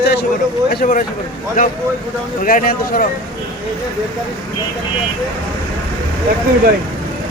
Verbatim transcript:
এসে পড়ো এসে পড়ো এসে পড়ো যাও গাড়ি নিয়ে তো সরো এক মিনিট ভাই